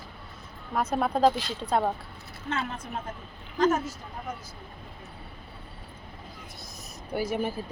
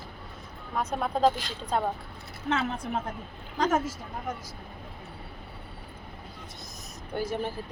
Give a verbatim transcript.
মাছের মাথা দাও বেশি একটু চাবাক না মাছের মাথা দিই মাথা দিস না মাথা দিস না ওই যে আমরা খেতে